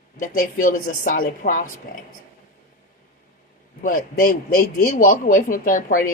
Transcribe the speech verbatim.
that they feel is a solid prospect. But they they did walk away from the third party